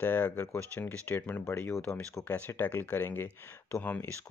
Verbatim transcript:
सकता है। अगर क्वेश्चन की स्टेटमेंट बड़ी हो तो हम इसको कैसे टैकल करेंगे, तो हम इसको